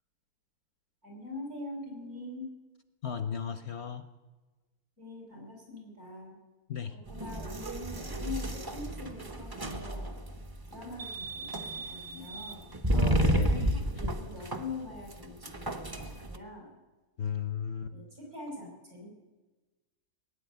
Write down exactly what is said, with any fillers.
안녕하세요, 빈님. 아, 안녕하세요. 네, 반갑습니다. 네. 어, 제가 오늘 오늘 넷플릭스에서 저 드라마를 좀 보고 있었거든요. 어, 이게 어떤 영화야 될지 모르겠어요. 네, 음, 실패하지 않고 재밌,